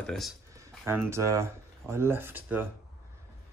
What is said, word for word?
this, and uh, I left the